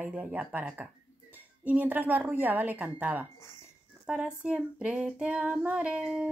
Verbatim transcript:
y de allá para acá. Y mientras lo arrullaba le cantaba: para siempre te amaré.